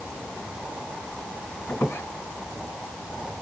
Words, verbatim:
(no speech)